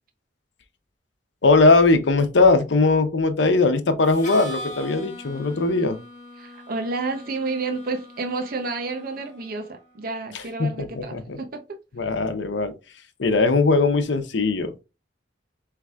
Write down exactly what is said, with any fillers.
Hola Avi, ¿cómo estás? ¿Cómo, cómo te ha ido? ¿Lista para jugar? Lo que te había dicho el otro día. Hola, sí, muy bien, pues emocionada y algo nerviosa. Ya quiero ver de qué trata. Vale, vale. Mira, es un juego muy sencillo.